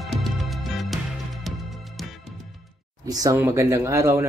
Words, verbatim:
Isang magandang araw na